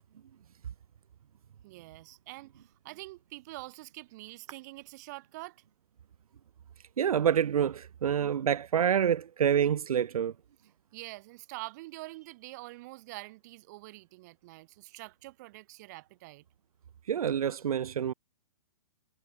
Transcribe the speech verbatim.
Yes, and I think people also skip meals thinking it's a shortcut. Yeah, but it uh, backfire with cravings later. Yes, and starving during the day almost guarantees overeating at night. So structure protects your appetite. Yeah, let's mention